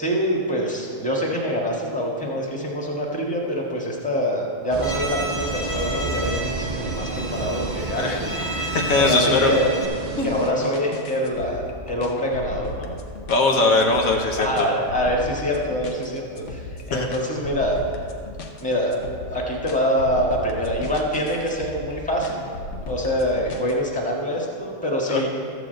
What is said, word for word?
Sí, pues yo sé que me ganaste la última vez que hicimos una trivia, pero pues esta ya no soy la misma persona, ya vengo muchísimo más preparado que antes. Eso espero. Que ahora soy el, el hombre ganador. Vamos a ver, vamos a ver si es cierto. A, a ver si es cierto, a ver si es cierto. Entonces, mira, mira, aquí te va la primera. Igual tiene que ser muy fácil, o sea, voy a ir escalando esto, pero sí.